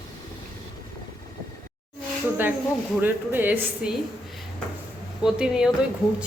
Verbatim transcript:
তো দেখো ঘুরে টুরে এসছি, প্রতিনিয়তই ঘুরছি।